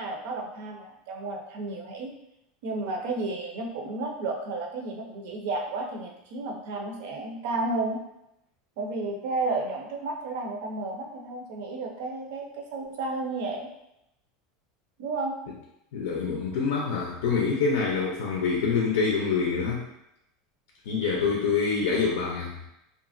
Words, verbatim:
À, có lòng tham, trong lòng tham nhiều hay ít, nhưng mà cái gì nó cũng lách luật hoặc là cái gì nó cũng dễ dàng quá thì khiến lòng tham nó sẽ cao hơn. Bởi vì cái lợi nhuận trước mắt sẽ làm người ta mờ mắt, người ta không sẽ nghĩ được cái cái cái sâu xa hơn như vậy, đúng không? Lợi nhuận trước mắt hả? Tôi nghĩ cái này là một phần vì cái lương tri của người nữa. Bây giờ tôi tôi giải dục bà